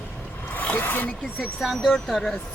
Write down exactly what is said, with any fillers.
seksen iki seksen dört arası.